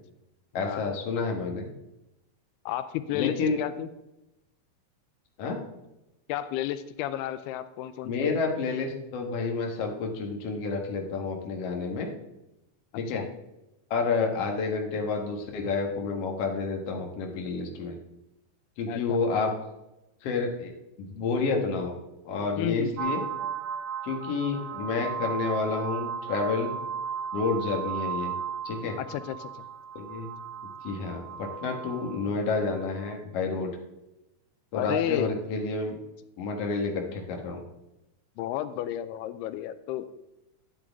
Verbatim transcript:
ऐसा सुना है मैंने। आपकी प्लेलिस्ट लेकिन क्या थी? हाँ, क्या प्लेलिस्ट क्या बना रहे थे आप, कौन कौन से? मेरा प्लेलिस्ट तो भाई मैं सबको चुन चुन के रख लेता हूँ अपने गाने में। ठीक है। अच्छा। हर आधे घंटे बाद दूसरे गायक को मैं मौका दे देता हूँ अपने प्लेलिस्ट में, क्योंकि ऐसा। वो आप फिर बोरियत ना हो। और ये हम्म। इसलिए क्योंकि मैं करने वाला हूँ ट्रैवल, रोड जर्नी है ये। ठीक है। अच्छा अच्छा अच्छा अच्छा। तो ये, जी हाँ, पटना टू नोएडा जाना है बाई रोड। तो अरे रास्ते भर के लिए मटेरियल इकट्ठे कर रहा हूँ। बहुत बढ़िया बहुत बढ़िया। तो